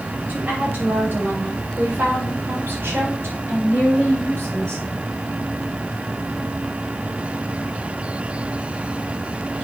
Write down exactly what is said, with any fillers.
To add to our dilemma, we found the pumps choked and nearly useless.